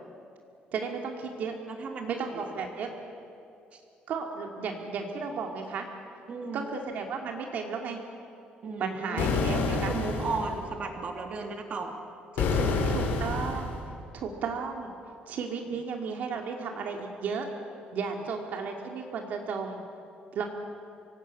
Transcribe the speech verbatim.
จะได้ไม่ต้องคิดเยอะ แล้วถ้ามันไมไม่ต้อถงูก ออกแบบเยอะ ก็ ล อย่าง อย่างที่เราบอกไงคะ อืก็คือม แสดงว่ามันไม่เต็มแล้วไง อืม มันหายไปแล้วไงคก็คือ ะ move on สะบัดบ๊อบแล้วเดินหน้าต่อ เฉย ๆ ถูกต้อง ถูกต้อง ชีวิตนี้ยังมีให้เราได้ทำอะไรอีกเยอะ อย่าจมกับอะไรที่ไม่ควรจะจม เรา